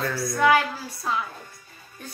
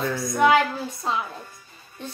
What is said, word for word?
Slime Sonic.